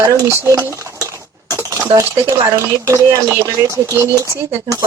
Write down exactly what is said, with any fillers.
আরও মিশিয়ে নিই। দশ থেকে বারো মিনিট ধরে আমি এবারে ফেটিয়ে নিয়েছি। দেখেন